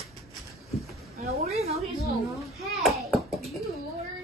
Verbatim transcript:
I ordered no, he's no. Hey, you ordered.